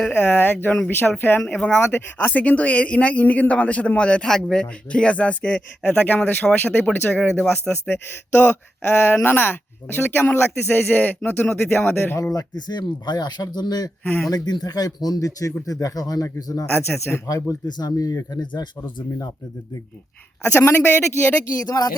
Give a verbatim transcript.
একজন বিশাল ফ্যান এবং আমাদের আজকে কিন্তু ইনি কিন্তু আমাদের সাথে মজায় থাকবে, ঠিক আছে? আজকে তাকে আমাদের সবার সাথেই পরিচয় করে দেবো আস্তে আস্তে। তো না না আসলে কেমন লাগতেছে এই যে নতুন অতিথি আমাদের? ভালো লাগতেছে ভাই আসার জন্য, অনেক দিন থেকে ফোন দিচ্ছে করতে, দেখা হয় না কিছু না। আচ্ছা আচ্ছা ভাই বলতেছে আমি এখানে যাই সরজমিনে আপনাদের দেখবো। আচ্ছা মানিক ভাই এটা কি এটা কি তোমার হাতে?